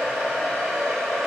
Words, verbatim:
(no speech)